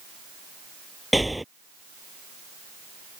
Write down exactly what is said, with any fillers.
(no speech)